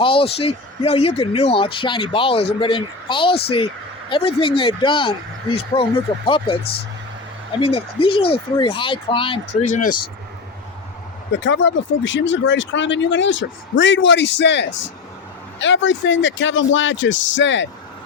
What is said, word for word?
policy, you know, you can nuance shiny ballism, but in policy, everything they've done, these pro-nuclear puppets, I mean, the, these are the three high crime, treasonous. The cover-up of Fukushima is the greatest crime in human history. Read what he says. Everything that Kevin Blanch has said